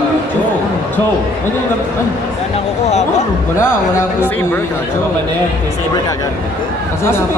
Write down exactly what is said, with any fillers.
Joe. Joe. Ano yung naman? Saan nakukuha mo? Wala, wala. Saber ka. Saber ka agad. Kasi